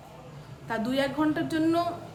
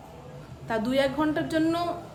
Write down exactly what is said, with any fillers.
তা দুই এক ঘন্টার জন্য